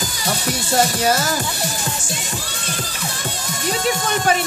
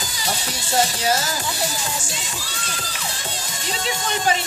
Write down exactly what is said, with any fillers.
Ang pinsan niya. Ang pinsan niya. Beautiful pa rin.